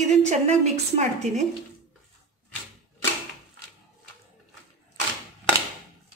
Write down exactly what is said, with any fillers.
ಇದನ್ನು ಚೆನ್ನಾಗಿ ಮಿಕ್ಸ್ ಮಾಡ್ತೀನಿ.